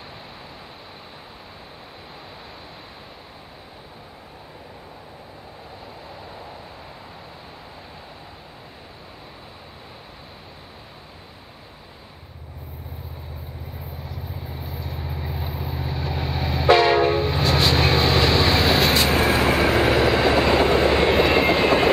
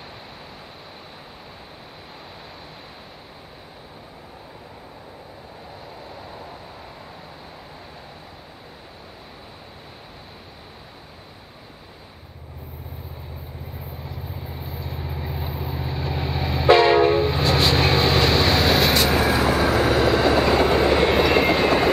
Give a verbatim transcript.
(no speech)